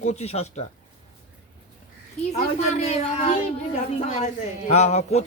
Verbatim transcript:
কচি শ্বাসটা কি যে পারে বাবা। হ্যাঁ হ্যাঁ